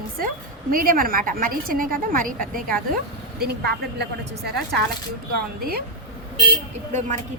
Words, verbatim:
Medium అనమాట, మరీ చిన్నవి కాదు మరీ పెద్దవి కాదు. దీనికి పాపడ బిళ్ళ కూడా చూసారా చాలా క్యూట్గా ఉంది. ఇప్పుడు మనకి